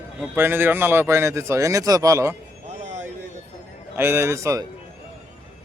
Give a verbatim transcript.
ముప్పై ఎనిమిది కానీ నలభై పైన అయితే ఇస్తుంది. ఎన్ని ఇస్తుంది పాలు? ఐదు ఐదు ఇస్తుంది.